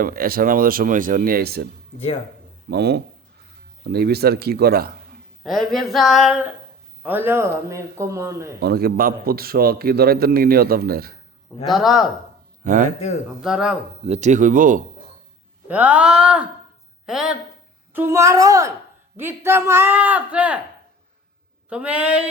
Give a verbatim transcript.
এশার আমাদের সময় হয়েছে নিয়ে আইছেন মামু এই বিচার কি করা এই বিচার হলো আমি কমনে অনেকে বাপ পুত্র সহ কি ধরাইতেন নাকি নিয়ত আপনার দাঁড়াও হ্যাঁ দাঁড়াও ঠিক হইব হ্যাঁ তোমার বিত্তা মায়া আছে তুমি